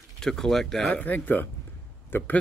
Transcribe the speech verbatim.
to collect data. I think the the